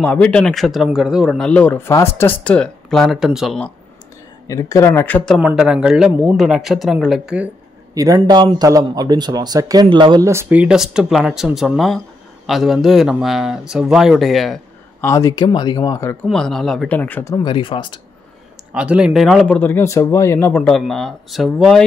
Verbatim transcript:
அவிட்ட நட்சத்திரம்ங்கிறது ஒரு நல்ல ஒரு ஃபாஸ்டஸ்ட் பிளானட்னு சொல்லலாம். இருக்கிற நட்சத்திர மண்டலங்களில் மூன்று நட்சத்திரங்களுக்கு இரண்டாம் தளம் அப்படின்னு சொல்லுவோம். செகண்ட் லெவலில் ஸ்பீடஸ்ட் பிளானட்ஸ்ன்னு சொன்னால் அது வந்து நம்ம செவ்வாயுடைய ஆதிக்கம் அதிகமாக இருக்கும். அதனால் அவிட்ட நட்சத்திரம் வெரி ஃபாஸ்ட். அதில் இன்றைய நாளை பொறுத்த வரைக்கும் செவ்வாய் என்ன பண்ணுறாருன்னா, செவ்வாய்